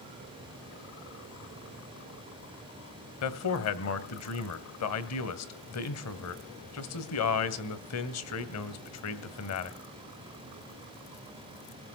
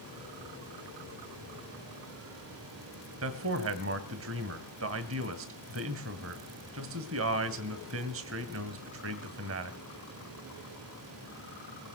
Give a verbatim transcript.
That forehead marked the dreamer, the idealist, the introvert, just as the eyes and the thin, straight nose betrayed the fanatic.